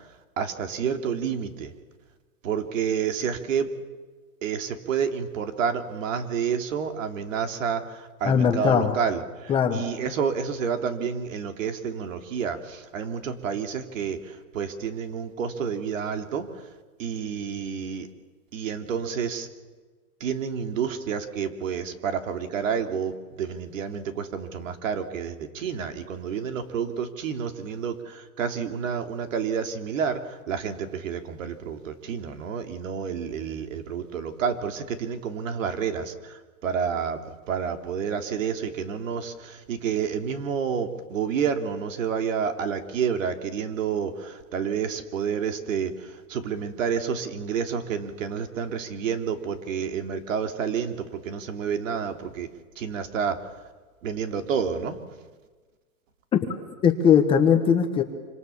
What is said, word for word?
hasta cierto límite, porque si es que eh, se puede importar más de eso, amenaza al Al mercado mercado, local. claro. Y eso, eso se da también en lo que es tecnología. Hay muchos países que pues tienen un costo de vida alto y, y entonces tienen industrias que pues para fabricar algo definitivamente cuesta mucho más caro que desde China. Y cuando vienen los productos chinos teniendo casi una, una calidad similar, la gente prefiere comprar el producto chino, ¿no? Y no el, el- el producto local. Por eso es que tienen como unas barreras para, para poder hacer eso y que no nos, y que el mismo gobierno no se vaya a la quiebra queriendo tal vez poder este suplementar esos ingresos que, que no se están recibiendo porque el mercado está lento, porque no se mueve nada, porque China está vendiendo todo, ¿no? Es que también tienes que